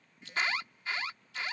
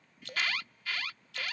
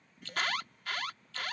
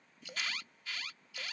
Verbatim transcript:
(no speech)